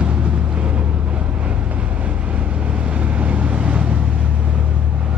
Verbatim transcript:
(no speech)